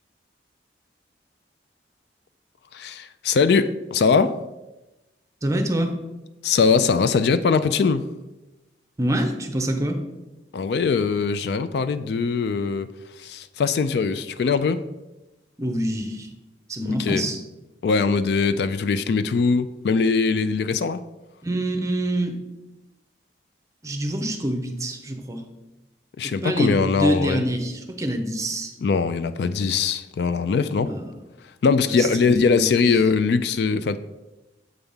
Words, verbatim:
Salut, ça va? Ça va et toi? Ça va, ça va, ça te dirait de parler un peu de film? Ouais, tu penses à quoi? En vrai, euh, j'ai rien parlé de euh, Fast and Furious. Tu connais un peu? Oui, c'est mon Ok. enfance. Ouais, en mode, euh, t'as vu tous les films et tout, même les, les, les récents, là? Hmm, j'ai dû voir jusqu'au huit, je crois. Je sais Et même pas pas combien il y en les a deux en vrai. derniers. Je crois qu'il y en a dix. Non, il y en a pas dix. Il y en a neuf, non? Euh, Non, parce qu'il y a, il y a la série euh, Lux, euh, enfin,